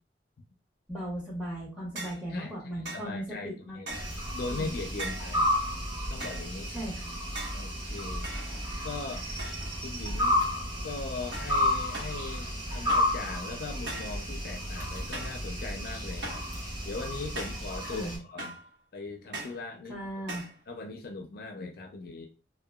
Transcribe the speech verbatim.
เบาสบายความสบายใจมากกว่ามันความมีสติมากโดยไม่เบียดเบียนใครต้องบอกอย่างนี้ใช่ค่ะโอเคก็คุณหญิงก็ให้ให้ทำกระจ่างแล้วก็มุมมองที่แตกต่างไปก็น่าสนใจมากเลยเดี๋ยววันนี้ผมขอตัวไปทำธุระนิดแล้ววันนี้สนุกมากเลยครับคุณหญิง